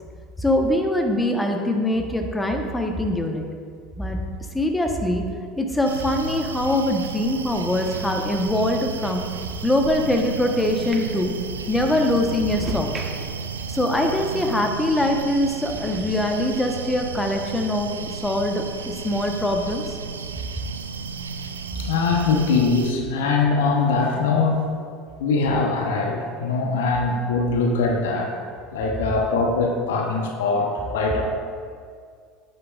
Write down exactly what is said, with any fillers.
So we would be ultimate a crime fighting unit. But seriously, it's a funny how our dream powers have evolved from global teleportation to never losing a sock. So I guess a happy life is really just a collection of solved small problems. Ah, cookies. And on that note, we have arrived, you know, and would look at that like a perfect parking spot right away.